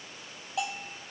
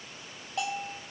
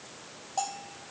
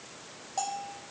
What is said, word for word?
(no speech)